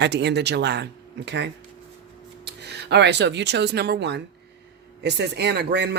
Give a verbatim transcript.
at the end of July. Okay. All right. So if you chose number one, it says, Anna, grandmother.